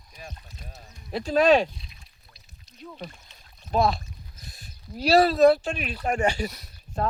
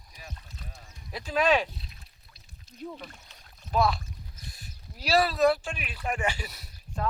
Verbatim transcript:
ఎత్తుమే బా ఏం కొత్తది సరే